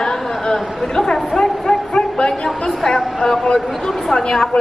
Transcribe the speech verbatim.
tiba-tiba kayak flek flek flek banyak. Terus kayak uh, kalau dulu tuh misalnya aku